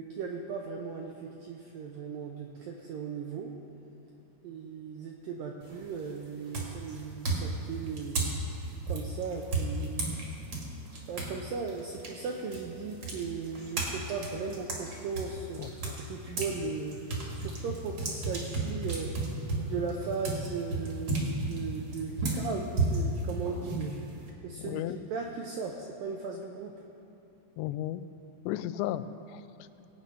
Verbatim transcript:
qui n'avaient pas vraiment un effectif vraiment de très très haut niveau. Ils étaient battus, euh, comme ça. Et, euh, comme ça, c'est pour ça que j'ai dit que je ne fais pas vraiment confiance au football, surtout quand il s'agit euh, de la phase de, de, de crowd, comment on dit. Et celui oui. qui perd, qui sort, c'est pas une phase de groupe. Mmh. Oui, c'est ça.